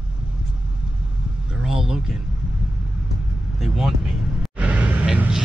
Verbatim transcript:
They're all looking. They want me. And